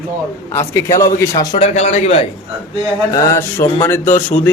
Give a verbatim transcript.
আজকে খেলা হবে কি সাতশো টাকার খেলা নাকি ভাই? সম্মানিত সুদী